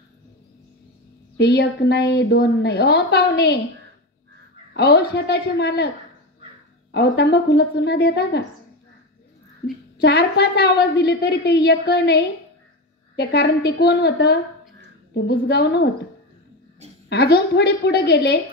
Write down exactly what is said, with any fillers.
ते एक नाही दोन नाही. ओ पाहुणे, अहो शेताचे मालक, अहो तंबाखूला चुना देता का? चार पाच आवाज दिले तरी ते एक नाही. ते कारण ते कोण होतं? ते बुजगावणं होतं. अजून थोडे पुढे गेले